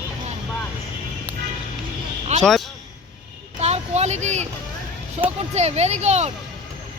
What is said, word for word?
ছয় তার quality show করছে, ভেরি গুড।